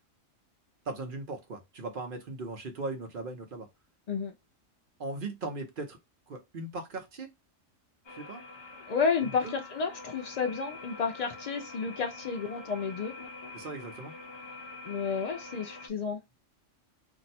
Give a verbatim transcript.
Tu as besoin d'une porte, quoi. Tu vas pas en mettre une devant chez toi, une autre là-bas, une autre là-bas. Mmh mh. En ville, tu en mets peut-être, quoi, une par quartier? Je sais pas. Ouais, une par quartier. Non, je trouve ça bien, une par quartier. Si le quartier est grand, tu en mets deux. C'est ça, exactement. Mais ouais, c'est suffisant.